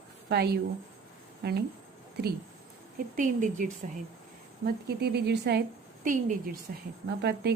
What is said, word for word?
Five आणि three हे तीन digits आहेत. मग किती डिजिट्स आहेत? तीन डिजिट्स आहेत. मग प्रत्येक